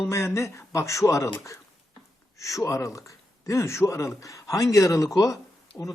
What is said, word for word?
olmayan ne? Bak şu aralık. Şu aralık. Değil mi? Şu aralık. Hangi aralık o? Onu